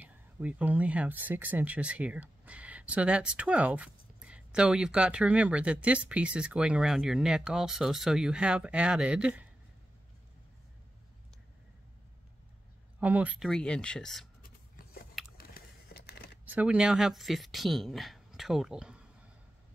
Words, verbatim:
We only have six inches here. So that's twelve. Though you've got to remember that this piece is going around your neck also, so you have added almost three inches. So we now have fifteen total.